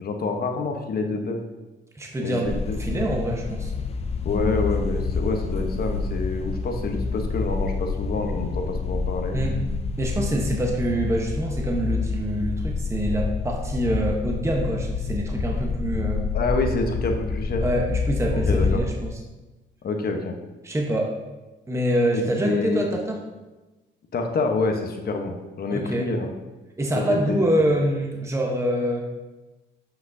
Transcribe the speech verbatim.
J'entends rarement filet de bœuf. Tu peux dire Mais de filet en vrai, je pense. ouais, ouais, mais c'est ouais, ça doit être ça, mais c'est ou je pense que c'est juste parce que j'en mange pas souvent, j'en entends pas souvent parler. Mm. Mais je pense que c'est c'est parce que bah, justement, c'est comme le dit le, le truc, c'est la partie euh, haut de gamme quoi. Je- C'est les trucs un peu plus. euh, Ah oui, c'est des trucs un peu plus chers. Ouais, du coup, ça s'appelle Ok, ça filet, d'accord. je pense. Ok, ok. Je sais pas. Mais euh, Et t'as déjà goûté toi, c'est tartare? tartare, ouais, c'est super bon. J'en ai Ok. pris. euh, Et ça a pas de goût, euh, genre. euh,